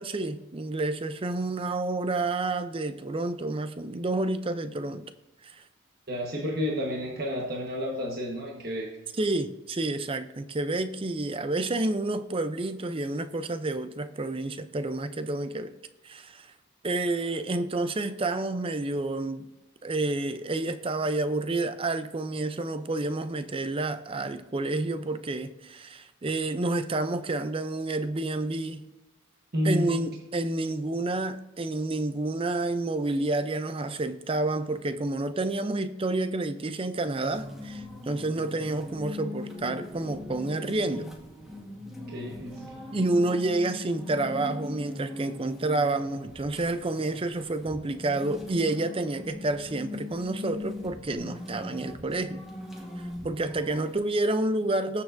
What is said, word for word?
Sí, inglés, eso es una hora de Toronto, más o menos, dos horitas de Toronto. Ya, sí, porque también en Canadá también hablan francés, ¿no? En Quebec. Sí, sí, exacto, en Quebec y a veces en unos pueblitos y en unas cosas de otras provincias, pero más que todo en Quebec. Eh, entonces estábamos medio, eh, ella estaba ahí aburrida, al comienzo no podíamos meterla al colegio porque eh, nos estábamos quedando en un Airbnb. En, Mm, nin- en ninguna, en ninguna inmobiliaria nos aceptaban porque como no teníamos historia crediticia en Canadá, entonces no teníamos cómo soportar como con arriendo. ok. Y uno llega sin trabajo mientras que encontrábamos. Entonces al comienzo eso fue complicado y ella tenía que estar siempre con nosotros porque no estaba en el colegio. Porque hasta que no tuviera un lugar donde